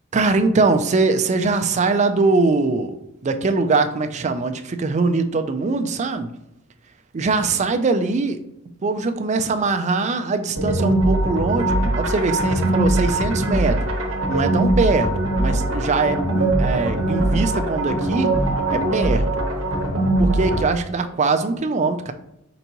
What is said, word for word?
Cara, então, você já sai lá do daquele lugar, como é que chama? Onde que fica reunido todo mundo, sabe? Já sai dali, o povo já começa a amarrar, a distância é um pouco longe. Ó, pra você ver, você falou seiscentos metros. Não é tão perto, mas já é, é em vista quando aqui, é perto. Porque aqui eu acho que dá quase um quilômetro, cara.